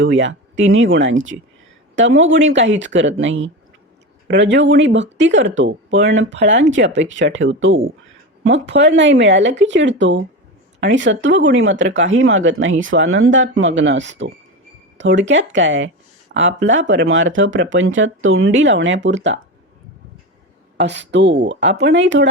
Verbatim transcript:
घेऊया तिन्ही गुणांची. तमोगुणी काहीच करत नाही. रजोगुणी भक्ती करतो पण फळांची अपेक्षा ठेवतो, मग फळ नाही मिळालं की चिडतो. आणि सत्वगुणी मात्र काही मागत नाही, स्वानंदात मग्न असतो. थोडक्यात काय, आपला परमार्थ प्रपंचात तोंडी लावण्यापुरता असतो. आपणही थोडा